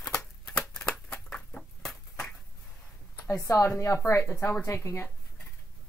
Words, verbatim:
I saw it in the upright. That's how we're taking it.